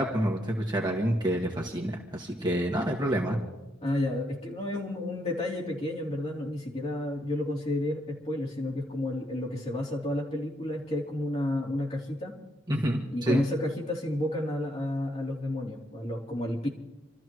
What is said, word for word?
pues me gusta escuchar a alguien que le fascina. Así que no, no hay problema. Ah, ya, es que no es un, un detalle pequeño, en verdad, no, ni siquiera yo lo consideré spoiler, sino que es como el- en lo que se basa todas las películas, es que hay como una, una cajita Ujú, y con esa sí. cajita se invocan a, la- a- a los demonios, a los, como al espíritu.